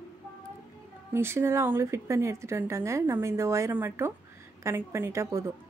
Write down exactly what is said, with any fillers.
மிஷினெல்லாம் அவங்களே ஃபிட் பண்ணி எடுத்துகிட்டு வந்துட்டாங்க. நம்ம இந்த ஒயரை மட்டும் கனெக்ட் பண்ணிட்டா போதும்.